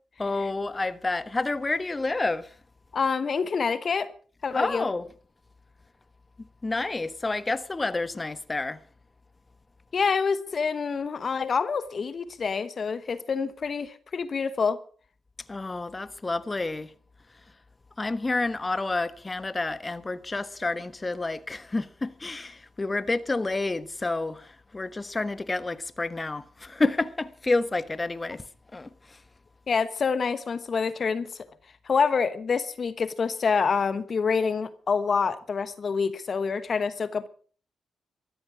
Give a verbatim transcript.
Oh, I bet. Heather, where do you live? Um, in Connecticut. How about Oh, nice. So I guess the weather's nice there. you? Yeah, it was in uh, like almost eighty today, so it's been pretty pretty beautiful. Oh, that's lovely. I'm here in Ottawa, Canada, and we're just starting to like, we were a bit delayed, so we're just starting to get like spring now. Feels like it, anyways. Yeah, it's so nice once the weather turns. However, this week it's supposed to um, be raining a lot the rest of the week, so we were trying to soak up